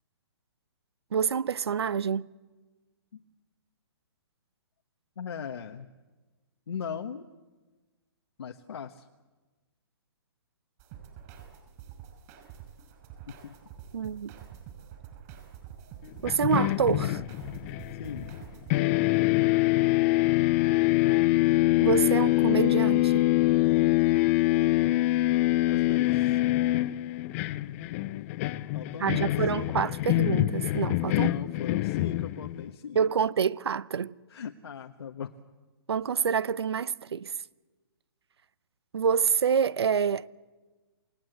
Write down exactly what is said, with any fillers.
Você é um personagem? É, não, mas fácil. Hum. Você é um ator? Sim, Você é um comediante? às vezes. Faltam Ah, já duas. foram quatro perguntas. Não, faltam. Não, foram cinco, eu contei Eu cinco. contei quatro. Ah, tá bom. Vamos considerar que eu tenho mais três. Você é